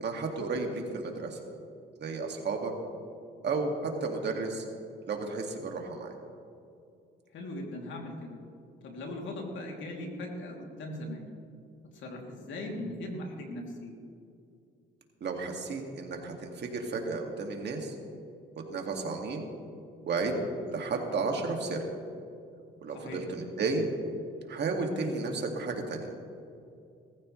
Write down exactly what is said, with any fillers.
مع حد قريب ليك في المدرسة زي أصحابك أو حتى مدرس لو بتحس بالراحة معاه. حلو جدًا، هاعمل كده. طب لو الغضب بقى جالي فجأة قدّام زمايلي، أتصرّف إزاي من غير ما أحرج نفسي؟ لو حسيت إنك هتنفجر فجأة قدام الناس خد نفس عميق وعد لحد عشرة في سر، ولو صحيح. فضلت متضايق حاول تلهي نفسك بحاجة تانية.